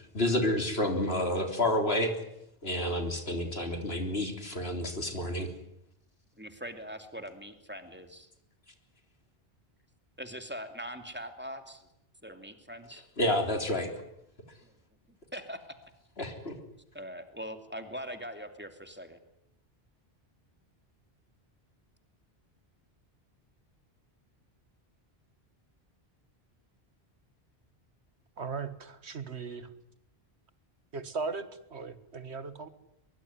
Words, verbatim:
visitors from uh, far away, and I'm spending time with my meat friends this morning. I'm afraid to ask what a meat friend is. Is this uh, non-chatbots? They're meat friends? Yeah, that's right. All right, well, I'm glad I got you up here for a second. All right, should we get started or any other comment?